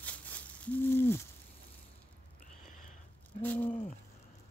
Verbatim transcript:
Hmm. Oh.